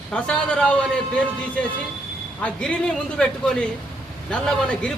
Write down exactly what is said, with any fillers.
ప్రసాదరావు అనే పేరు తీసేసి ఆ గిరిని ముందు పెట్టుకొని నల్లమన గిరి